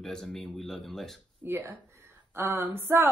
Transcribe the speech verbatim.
doesn't mean we love them less. Yeah. Um, so